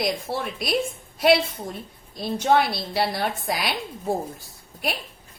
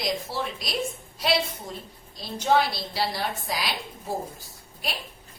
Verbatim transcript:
Therefore, it is helpful in joining the nuts and bolts. Okay.